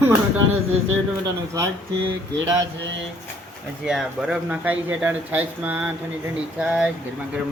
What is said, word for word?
ટાણે છે સેવ ટમેટાનું શાક છે, કેળા છે, પછી આ બરફ નખાઈ છે ટાણે છાશમાં, ઠંડી ઠંડી છાશ, ગરમા ગરમ